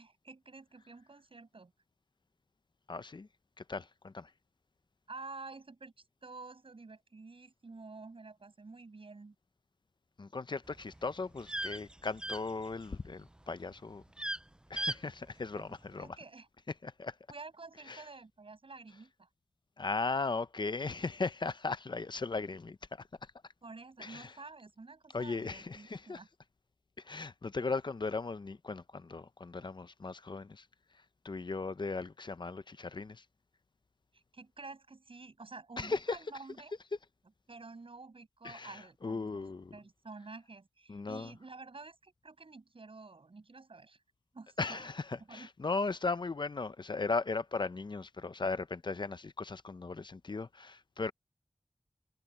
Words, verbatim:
¿Qué crees que fui a un concierto? Ah, sí, ¿qué tal? Cuéntame. Ay, súper chistoso, divertidísimo, me la pasé muy bien. Un concierto chistoso, pues que cantó el, el payaso. Es broma, es Es broma. que fui al concierto de Payaso Lagrimita, Ah, ok. El payaso lagrimita. por eso, no sabes, una cosa Oye, divertidísima. ¿no te acuerdas cuando éramos ni bueno, cuando cuando éramos más jóvenes, tú y yo de algo que se llamaba los chicharrines? ¿Qué crees que sí? O sea, ubico el nombre, pero no ubico al- a los Uh, personajes. Y no. la verdad es que creo que ni quiero, ni quiero saber. O sea, No, estaba muy bueno. O sea, era, era para niños, pero, o sea, de repente hacían así cosas con doble sentido. Pero